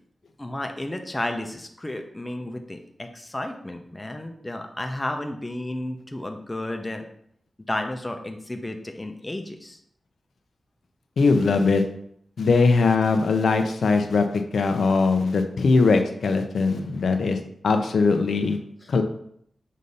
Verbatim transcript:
My inner child is screaming with the excitement, man. Uh, I haven't been to a good uh, dinosaur exhibit in ages. You love it. They have a life-size replica of the T-Rex skeleton that is absolutely col-